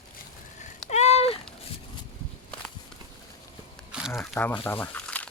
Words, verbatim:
Ah, tama, tama.